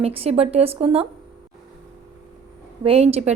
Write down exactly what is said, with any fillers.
Mixie పట్టేసుకుందాం. వేయించి